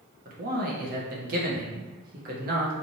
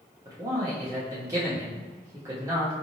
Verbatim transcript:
But why it had been given him, he could not